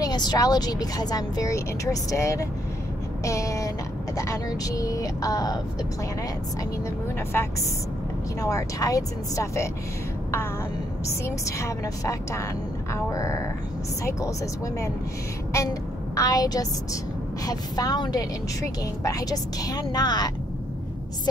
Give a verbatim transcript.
astrology because I'm very interested in the energy of the planets. I mean, the moon affects, you know, our tides and stuff. It um, seems to have an effect on our cycles as women, and I just have found it intriguing, but I just cannot